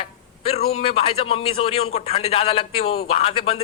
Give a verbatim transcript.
फिर रूम में भाई साहब मम्मी सो रही है, उनको ठंड ज्यादा लगती है, वो वहां से बंद